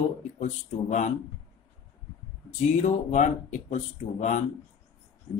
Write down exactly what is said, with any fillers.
equals to one, zero, one equals to one,